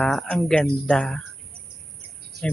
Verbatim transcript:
Ah, ang ganda.